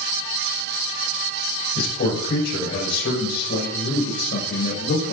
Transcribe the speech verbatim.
This poor creature had a certain slight root of something that looked